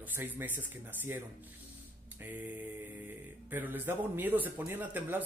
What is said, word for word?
los seis meses que nacieron. Eh, pero les daba un miedo, se ponían a temblar